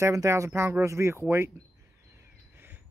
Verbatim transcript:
seven thousand pound gross vehicle weight.